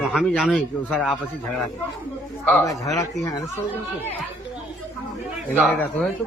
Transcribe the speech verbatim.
हम ही जानो कि सर आपस में झगड़ा झगड़ा की है तो